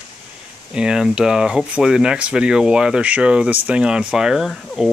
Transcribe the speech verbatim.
And uh, hopefully the next video will either show this thing on fire or